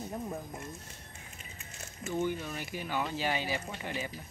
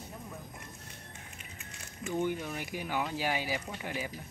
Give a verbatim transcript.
Đuôi đồ này kia nọ dài đẹp quá trời đẹp nè.